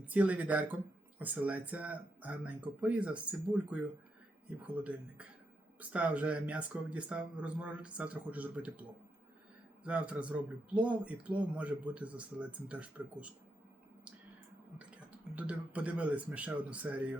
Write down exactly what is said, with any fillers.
Ціле відерко оселедця гарненько порізав з цибулькою і в холодильник. Став вже м'яско дістав розморожити, завтра хочу зробити плов. Завтра зроблю плов, і плов може бути з оселедцем теж в прикуску. Подивились ми ще одну серію